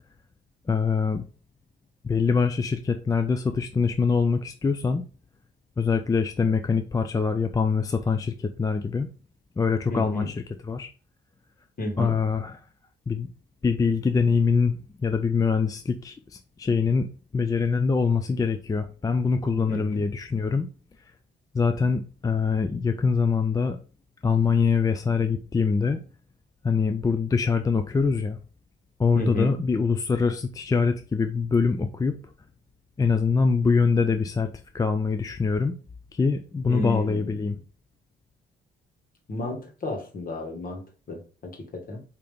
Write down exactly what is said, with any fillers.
Eee, belli başlı şirketlerde satış danışmanı olmak istiyorsan, özellikle işte mekanik parçalar yapan ve satan şirketler gibi, öyle Hı çok Alman hı. şirketi var. Hı hı. Eee, bir, bir bilgi deneyiminin ya da bir mühendislik şeyinin, becerinin de olması gerekiyor. Ben bunu Hı kullanırım hı. diye düşünüyorum. Zaten eee, yakın zamanda Almanya'ya vesaire gittiğimde, hani burada dışarıdan okuyoruz ya, Hı orada hı. da bir uluslararası ticaret gibi bir bölüm okuyup en azından bu yönde de bir sertifika almayı düşünüyorum ki bunu Hımm. bağlayabileyim. Mantıklı aslında abi, mantıklı hakikaten.